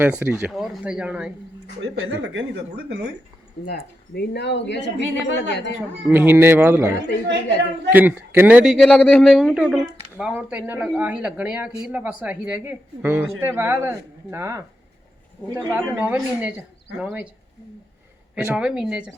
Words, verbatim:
ਪੈਂਸਰੀ ਚ ਹੋਰ ਉੱਥੇ ਜਾਣਾ ਹੈ ਉਹ ਇਹ ਪਹਿਲਾਂ ਲੱਗਿਆ ਨਹੀਂ ਤਾਂ ਥੋੜੇ ਦਿਨੋਂ ਹੀ ਲੈ ਮਹੀਨਾ ਹੋ ਗਿਆ ਛੱਬੀ ਮਹੀਨੇ ਬਾਅਦ ਲੱਗਿਆ ਤੇ ਮਹੀਨੇ ਬਾਅਦ ਲੱਗ ਕਿੰਨ ਕਿੰਨੇ ਟੀਕੇ ਲੱਗਦੇ ਹੁੰਦੇ ਮੰਮੀ ਟੋਟਲ ਬਾ ਹੁਣ ਤਿੰਨ ਆਹੀ ਲੱਗਣੇ ਆ ਅਖੀਰਲਾ ਬਸ ਆਹੀ ਰਹਿ ਗਏ ਉਸ ਤੋਂ ਬਾਅਦ ਨਾ ਉਸ ਤੋਂ ਬਾਅਦ ਨੌਵੇਂ ਮਹੀਨੇ ਚ ਨੌਵੇਂ ਚ ਫਿਰ ਨੌਵੇਂ ਮਹੀਨੇ ਚ